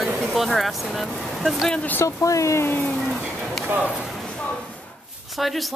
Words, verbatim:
people and harassing them because bands are still playing. So I just